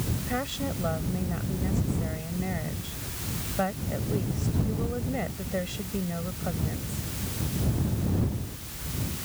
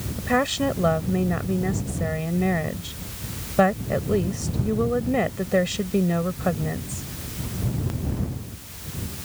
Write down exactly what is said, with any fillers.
Passionate love may not be necessary in marriage, but at least you will admit that there should be no repugnance.